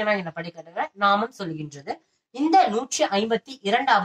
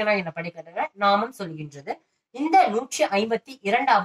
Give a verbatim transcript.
என படிக்கிற நாமம் சொல்கின்றது. இந்த நூற்றி ஐம்பத்தி இரண்டாவது